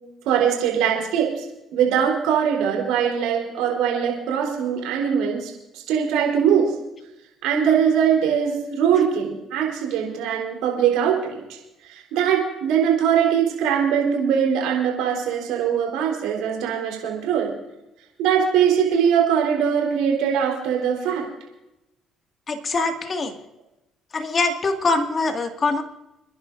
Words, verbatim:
forested landscapes. Without corridor, wildlife or wildlife crossing, animals still try to move. And the result is roadkill, accidents, and public outrage. That then authorities scramble to build underpasses or overpasses as damage control. That's basically a corridor created after the fact. Exactly. Reactive con- uh, con-